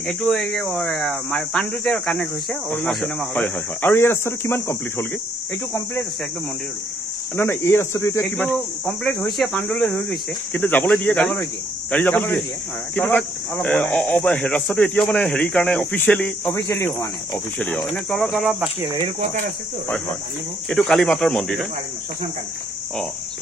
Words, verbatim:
এটো পাণ্ডুতেৰ কানেক্ট হৈছে Aruna cinema hall হয় হয় আৰু এই ৰাস্তাটো কিমান কমপ্লিট হলগে এটো কমপ্লিট আছে একদম মন্দিৰৰ না না এই ৰাস্তাটো এটা কিমান কমপ্লিট হৈছে পাণ্ডুলৈ হৈ গৈছে কিন্তু যাবলৈ দিয়ে গাড়ী গাড়ী যাবলৈ দিয়ে কিন্তু অলপ ৰাস্তাটো এতিয়াও মানে হেৰি কাৰণে অফিচিয়ালি অফিচিয়ালি হোৱা নাই অফিচিয়ালি হয় মানে তল তল বাকি ৰেল কোৱাৰ্টাৰ আছে তো হয় হয় এটো কালী মাতাৰ মন্দিৰ শ্মশান কালী অ